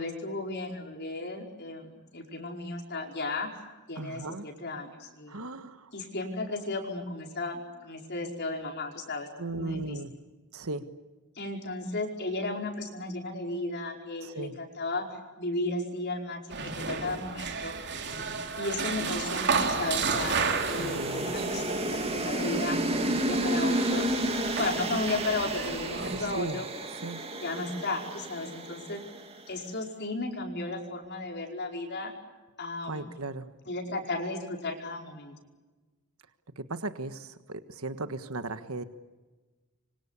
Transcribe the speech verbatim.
Estuvo bien, lo logré, em, el primo mío está ya tiene Ajá. diecisiete años y y siempre ha crecido como con esa con ese deseo de mamá, tú sabes, muy Mm, difícil. sí, Entonces, ella era una persona llena de vida, que le sí. encantaba vivir así al máximo, disfrutar cada momento, y eso me causó mucho, ¿sabes? La que una persona que vive la vida de un día para otro, bueno, no de un día para otro, pero de un momento a Sí, otro, sí. ya no está, tú sabes. Entonces, eso sí me cambió la forma de ver la vida, Ay, am, claro. y de tratar de disfrutar cada momento. Lo que pasa que es, fue siento que es una tragedia.